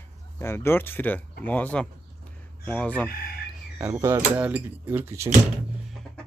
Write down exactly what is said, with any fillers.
Yani dört fire muazzam. Muazzam. Yani bu kadar değerli bir ırk için